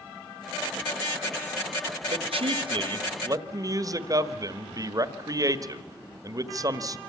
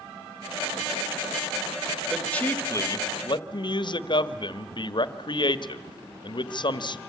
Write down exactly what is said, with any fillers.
And chiefly, let the music of them be recreative, and with some